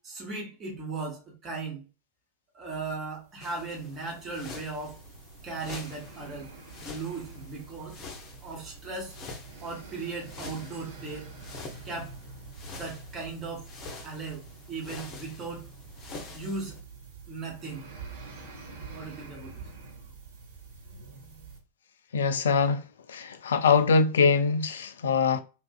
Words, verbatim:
Sweet it was, kind, uh, have a natural way of carrying that adult lose because of stress or period outdoor they kept that kind of alive even without use nothing. What do you think about this? Yes, uh, outdoor games. Uh,